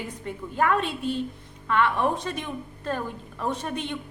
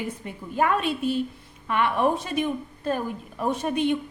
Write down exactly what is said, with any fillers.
ಉಪಯೋಗಿಸಬೇಕು. ಯಾವ ರೀತಿ? ಆ ಔಷಧಿಯುಕ್ತ ಔಷಧಿಯುಕ್ತ